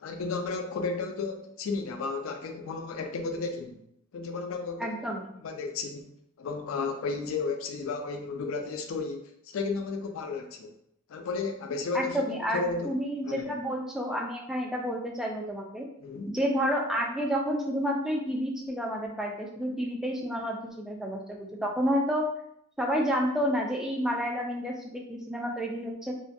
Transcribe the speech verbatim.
আর কিন্তু আমরা খুব একটা হয়তো চিনি না বা হয়তো আগে কখনো অ্যাক্টিং করতে দেখিনি, তো যখন আমরা একদম বা দেখছি এবং ওই যে ওয়েব সিরিজ বা ওই ভিডিওগুলোতে যে স্টোরি সেটা কিন্তু আমাদের খুব ভালো লাগছে। তারপরে বেশিরভাগ একদমই। আর তুমি যেটা বলছো আমি এখানে এটা বলতে চাইবো তোমাকে, যে ধরো আগে যখন শুধুমাত্রই টিভি ছিল আমাদের বাড়িতে, শুধু টিভিতেই সীমাবদ্ধ ছিল সমস্ত কিছু, তখন হয়তো সবাই জানতো না যে এই মালায়ালাম ইন্ডাস্ট্রিতে কি সিনেমা তৈরি হচ্ছে,